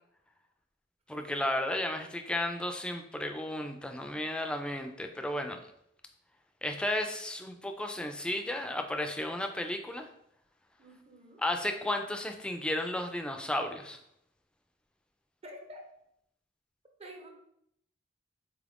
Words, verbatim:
Porque la verdad ya me estoy quedando sin preguntas, no me viene a la mente. Pero bueno, esta es un poco sencilla, apareció en una película. ¿Hace cuánto se extinguieron los dinosaurios? Tengo